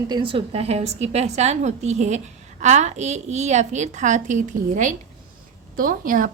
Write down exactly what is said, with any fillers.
Sentence होता है उसकी पहचान होती है आ, ए, ई या फिर था, थे, थी, राइट। तो यहाँ